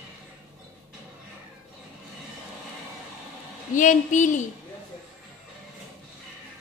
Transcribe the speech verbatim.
Yen pili.